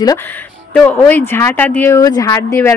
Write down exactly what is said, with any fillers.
তো ওই ঝাঁটা দিয়ে ও ঝাড় দিয়ে